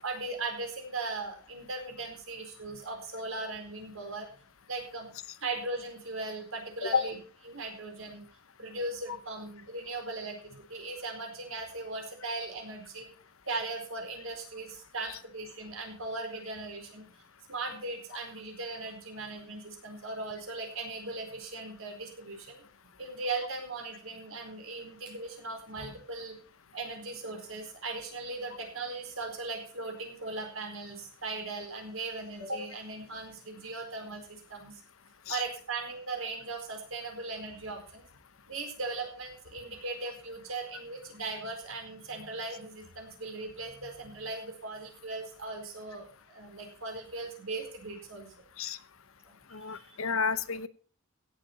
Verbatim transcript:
or de- addressing the intermittency issues of solar and wind power, like um, hydrogen fuel, particularly green hydrogen produced from renewable electricity, is emerging as a versatile energy carrier for industries, transportation, and power generation. Smart grids and digital energy management systems are also like enable efficient uh, distribution in real-time monitoring and integration of multiple energy sources. Additionally, the technologies also like floating solar panels, tidal and wave energy, and enhanced geothermal systems are expanding the range of sustainable energy options. These developments indicate a future in which diverse and centralized systems will replace the centralized fossil fuels, also uh, like fossil fuels based grids also. Uh, yeah, as we